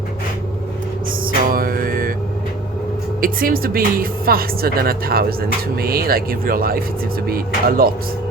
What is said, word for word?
So it seems to be faster than a thousand to me, like in real life it seems to be a lot